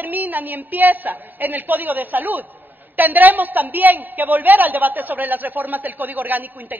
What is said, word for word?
termina ni empieza en el Código de Salud. Tendremos también que volver al debate sobre las reformas del Código Orgánico Integral.